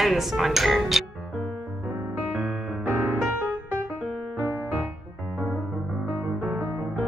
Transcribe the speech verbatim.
And this one here.